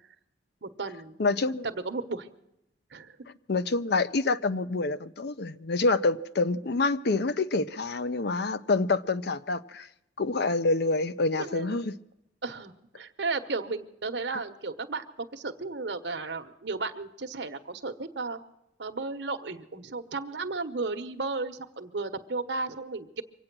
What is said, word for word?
Một tuần Nói chung tập được có một buổi. Nói chung là ít ra tầm một buổi là còn tốt rồi. Nói chung là tớ, tớ mang tiếng là thích thể thao, nhưng mà tuần tập tuần trả tập cũng gọi là lười lười, ở nhà sớm hơn. Thế là kiểu mình tớ thấy là kiểu các bạn có cái sở thích giờ cả, nhiều bạn chia sẻ là có sở thích uh, uh, bơi lội. Ôi sao chăm dã man, vừa đi bơi xong còn vừa tập yoga, xong mình kiểu